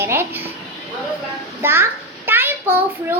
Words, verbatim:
The type of road